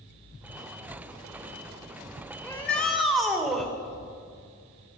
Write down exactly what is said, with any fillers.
No!